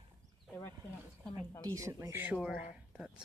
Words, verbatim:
I reckon it was coming from decently sure that's